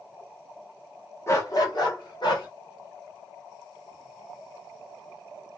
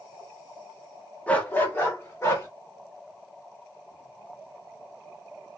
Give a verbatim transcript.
(no speech)